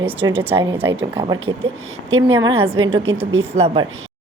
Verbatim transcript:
রেস্টুরেন্টে Chinese item খাবার খেতে, তেমনি আমার হাজব্যান্ডও কিন্তু বিফ লাভার।